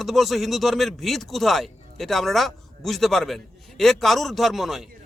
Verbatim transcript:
ভারতবর্ষ হিন্দু ধর্মের ভিত কোথায় এটা আপনারা বুঝতে পারবেন। এ কারুর ধর্ম নয়,